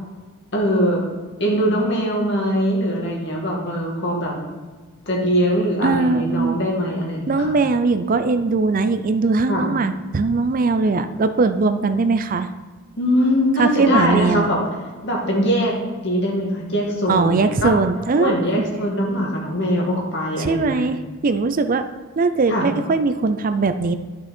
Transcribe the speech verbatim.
เออเอ็นดูน้องแมวไหมหรืออะไรอย่างเงี้ยแบบเออพอแบบจะเลี้ยงหรืออ่อะไรในน้องาได้ไหมอะไรอย่างน้องเงี้ยค่ะแมวหญิงก็เอ็นดูนะหญิงเอ็นดูทั้งน้องหมาค่ะทั้งน้องแมวเลยอะเราเปิดรวมกันได้ไหมคะอืมคาเฟ่น่าจะได้หมาแมวนะคะแบบแบบเป็นแยกนี้ได้ไหมคะแยกโซอ๋อนแยกโซก็นเอเหมือนแยอกโซนน้องหมากับน้องแมวออกไปอะไรใช่ไหมอย่างเงี้ยหญิงรู้สึกว่าน่าจะค่ะ ไม่ค่อยมีคนทำแบบนี้